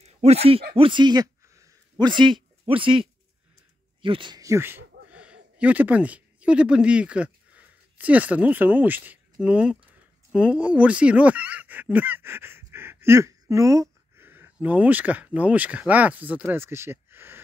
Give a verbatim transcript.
Ursi, ursi ya. Ursi, ursi. Iute, iute. Iute pandi. Iute pandi că ți asta nu, să nu știi. Nu, nu, ursi, nu. Nu, nu, nu mușca, nu mușca. Lasă să trăiască și ea.